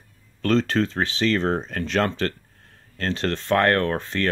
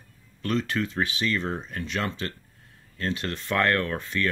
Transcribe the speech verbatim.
Bluetooth receiver and jumped it into the F I O or F I O